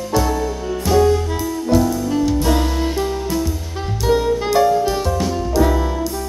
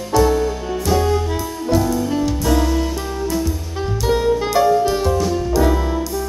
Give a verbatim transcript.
(no speech)